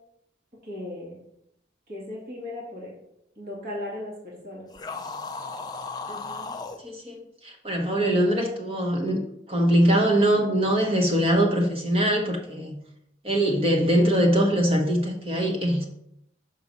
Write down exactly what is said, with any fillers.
que, que es efímera por no calar en las personas. Sí, sí. Bueno, Pablo Londra estuvo complicado, no, no desde su lado profesional, porque él, de- dentro de todos los artistas que hay, es